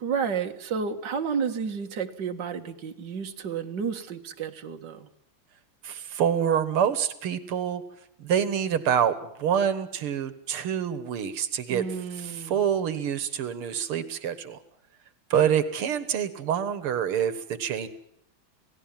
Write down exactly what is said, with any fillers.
Right. So, how long does it usually take for your body to get used to a new sleep schedule, though? For most people, they need about one to two weeks to get Mm, fully used to a new sleep schedule. But it can take longer if the change